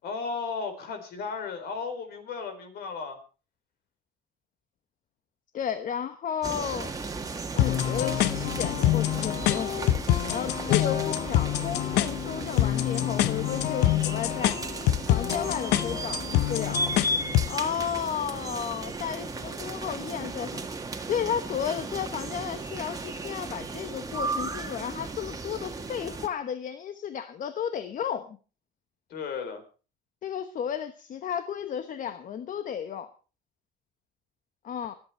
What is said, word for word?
哦，看其他人，哦，我明白了，明白了。对，然后，嗯，我选过几个使用法，呃，自由五秒，公共修正完毕后回归至室外在房间外的鼓掌治疗。哦，在一个工作面对，所以他所谓的在房间外治疗是需要把这个过程记住，然后他这么多的废话的原因是两个都得用。对的。这个所谓的其他规则是两轮都得用。嗯。